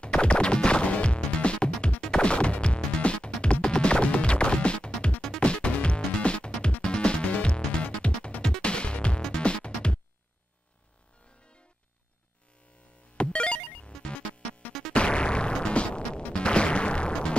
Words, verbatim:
(no speech)